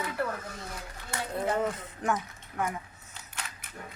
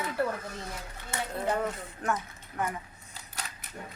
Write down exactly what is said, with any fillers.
ഇട്ട് കൊടുക്കും.